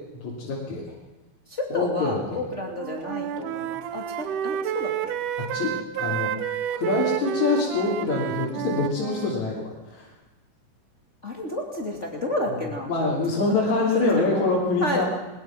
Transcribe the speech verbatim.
どっちだっけ？首都はオークランドじゃないと思います。あ、違う、あ、そうだっけ？あっち、あのクライストチャーチとオークランドひょっとしてどっちの首都じゃないのかな。あれどっちでしたっけ？どこだっけな。まあそんな感じだよね、この国さん。はい。